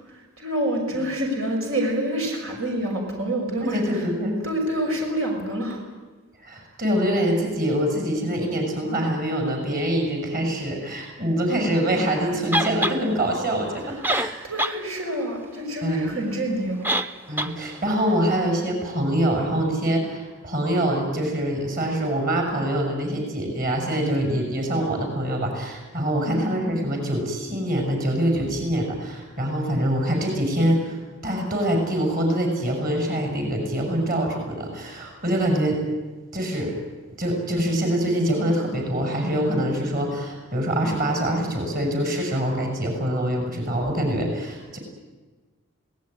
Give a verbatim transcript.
就让我真的是觉得自己跟一个傻子一样，朋友都要对对对对都都要生两个了。对，我就感觉自己，我自己现在一点存款还没有呢，别人已经开始，你都开始为孩子存钱了，就很搞笑，我觉得。对，是啊，这真是很震惊。嗯，然后我还有一些朋友，然后那些朋友就是算是我妈朋友的那些姐姐啊，现在就也也算我的朋友吧。然后我看他们是什么九七年的、九六、九七年的，然后反正我看这几天大家都在订婚，都在结婚，晒那个结婚照什么的，我就感觉。就是就就是现在最近结婚的特别多，还是有可能是说，比如说二十八岁、二十九岁，就是时候该结婚了，我也不知道，我感觉就